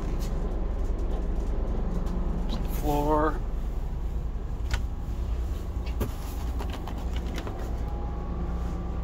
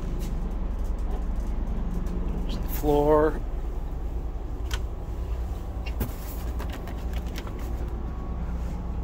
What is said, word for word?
There's the floor.